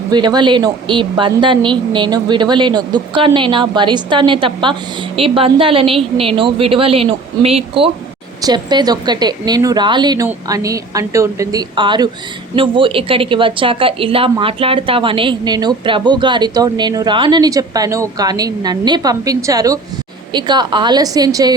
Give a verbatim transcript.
విడవలేను, ఈ బంధాన్ని నేను విడవలేను, దుఃఖాన్నైనా భరిస్తానే తప్ప ఈ బంధాలని నేను విడవలేను, మీకు చెప్పేదొక్కటే, నేను రాలేను అని అంటూ ఉంటుంది. ఆరు, నువ్వు ఇక్కడికి వచ్చాక ఇలా మాట్లాడతావని నేను ప్రభు గారితో నేను రానని చెప్పాను, కానీ నన్నే పంపించారు, ఇక ఆలస్యం చే